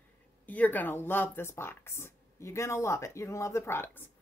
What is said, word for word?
you're going to love this box. You're going to love it. You're going to love the products.